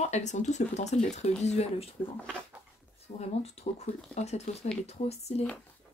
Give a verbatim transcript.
Elles ont tous le potentiel d'être visuelles, je trouve. Elles sont vraiment toutes trop cool. Oh, cette photo, elle est trop stylée.